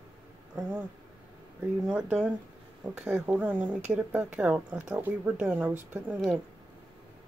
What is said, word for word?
Uh-huh. Are you not done? Okay, hold on. Let me get it back out. I thought we were done. I was putting it up.